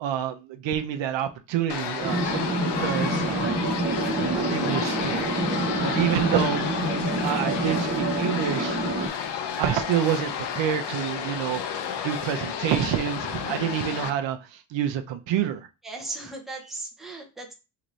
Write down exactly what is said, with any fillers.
um, gave me that opportunity uh, simply because uh, it was, even though uh, I did speak English, I still wasn't prepared to, you know, do presentations. I didn't even know how to use a computer. Yes, that's that's